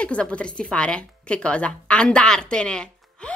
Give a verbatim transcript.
E cosa potresti fare? Che cosa? Andartene!